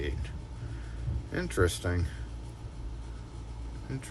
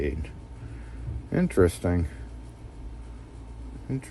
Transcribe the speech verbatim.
Interesting. Interesting.